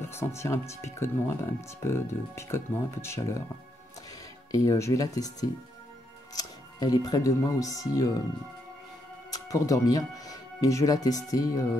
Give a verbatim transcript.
ressentir un petit picotement, un petit peu de picotement, un peu de chaleur. Et euh, je vais la tester. Elle est près de moi aussi euh, pour dormir, mais je vais la tester. Euh,